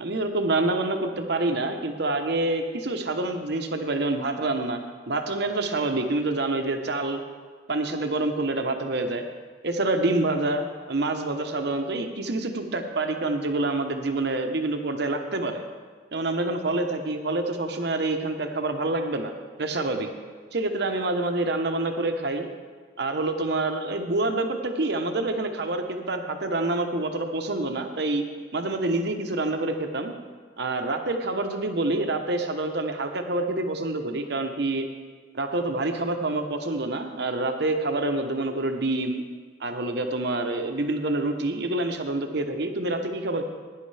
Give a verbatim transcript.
আমি ওরকম রান্না-বান্না করতে পারি না। কিন্তু আগে কিছু সাধারণ জিনিসপাতি পারি যেমন ভাত রান্না। ভাত রান্না এটা তো স্বাভাবিক। তুমি তো জানোই যে চাল পানির সাথে গরম করলে এটা ভাতে হয়ে যায়। এছাড়া ডিম ভাজা, মাছ ভাজা সাধারণত এই কিছু, কিছু টুকটাক পারি কারণ যেগুলো আমাদের জীবনে বিভিন্ন পর্যায়ে লাগতে পারে। যেমন আমরা এখন হলে থাকি, হলে তো সবসময় আর এইখানকার খাবার ভাল লাগবে না। এটা স্বাভাবিক। সেক্ষেত্রে আমি মাঝে, মাঝে রান্না-বান্না করে খাই। আর হলো তোমার এই বুয়ার ব্যাপারটা কি আমাদের এখানে খাবার কিন্তু তার হাতের রান্না আমার খুব অতটা পছন্দ না। তাই মাঝে, মাঝে নিজেই কিছু রান্না করে খেতাম। আর রাতের খাবার যদি বলি, রাতে সাধারণত আমি হালকা খাবার খেতেই পছন্দ করি। কারণ কি রাতে অত ভারী খাবার খাওয়া আমার পছন্দ না। আর রাতে খাবারের মধ্যে মনে করো ডিম আর হলো গিয়া তোমার বিভিন্ন ধরনের রুটি এগুলো আমি সাধারণত খেয়ে থাকি। তুমি রাতে কি খাবার